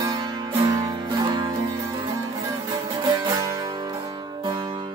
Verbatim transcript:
(no speech)